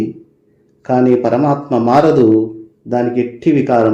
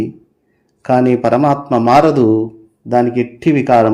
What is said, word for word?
కానీ పరమాత్మ మారదు, దానికి ఎట్టి వికారం